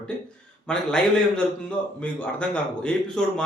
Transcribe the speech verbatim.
కాబట్టి మనకి లైవ్లో ఏం జరుగుతుందో మీకు అర్థం కాకపో ఏ ఎపిసోడ్